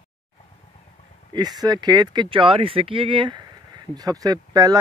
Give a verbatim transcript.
इस खेत के चार हिस्से किए गए हैं। सबसे पहला